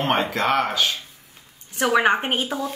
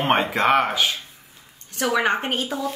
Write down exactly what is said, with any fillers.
Oh my gosh. So we're not gonna eat the whole